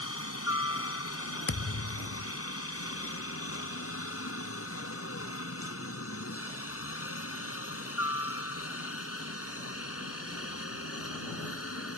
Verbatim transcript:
(no speech)